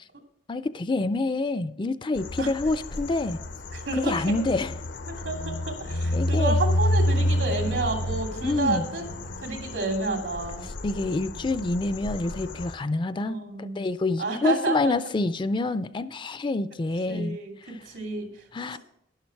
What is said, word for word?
아, 이게 되게 애매해. 일 타 이 피를 하고 싶은데 그게 안 그러게. 돼. 그걸 이게, 한 번에 드리기도 애매하고 둘 다 음, 뜻 드리기도 애매하다. 이게 일주일 이내면 일 타 이 피가 가능하다? 근데 어. 이거 이 플러스 마이너스 이 주면 애매해, 이게. 그치, 그치. 아,